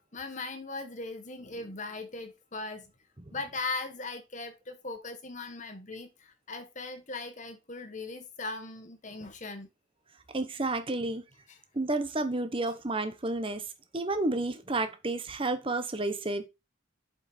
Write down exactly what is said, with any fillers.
My mind was racing a bit at first, but as I kept focusing on my breath, I felt like I could release some tension. Exactly. That's the beauty of mindfulness. Even brief practice help us reset.